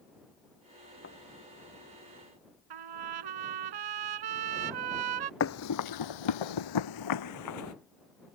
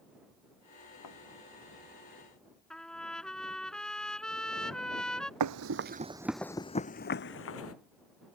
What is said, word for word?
(no speech)